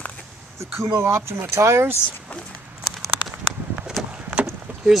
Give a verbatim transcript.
the Kumho Optima tires. Here's